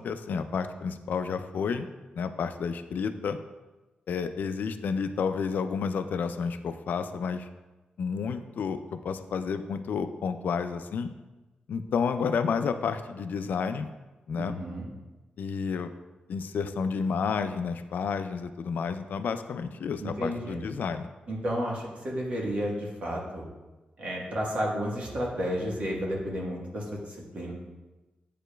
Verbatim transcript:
Porque, assim, a parte principal já foi, né, a parte da escrita. Eh, existem ali talvez algumas alterações que eu faça, mas muito que eu possa fazer muito pontuais, assim. Então agora é mais a parte de design, né, Uhum. e inserção de imagem nas páginas e tudo mais. Então é basicamente isso, é a parte do Entendi. design. Então eu acho que você deveria, de fato, eh, traçar algumas estratégias, e aí vai depender muito da sua disciplina,